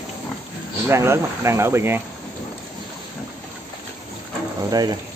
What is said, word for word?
Rang lớn mà, đang nở bề ngang. Ở đây nè,